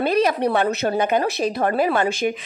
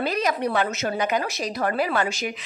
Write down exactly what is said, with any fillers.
মেরই আপনি মানুষ হন না কেন, সেই ধর্মের মানুষের